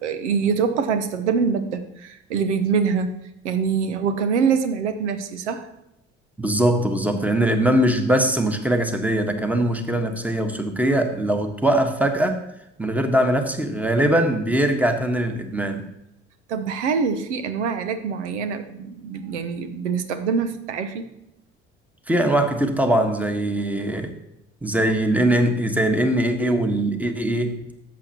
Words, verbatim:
يتوقف عن استخدام المادة اللي بيدمنها. يعني هو كمان لازم علاج نفسي، صح؟ بالظبط بالظبط، لان الادمان مش بس مشكله جسديه، ده كمان مشكله نفسيه وسلوكيه. لو اتوقف فجاه من غير دعم نفسي غالبا بيرجع تاني للادمان. طب هل في أنواع علاج معينة ب- يعني بنستخدمها في التعافي؟ في انواع كتير طبعا، زي زي ال N N زي ال N A وال A A